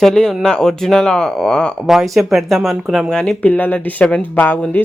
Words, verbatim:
Actually ఉన్న original వాయిసే పెడదాం అనుకున్నాం కానీ పిల్లల డిస్టర్బెన్స్ బాగుంది.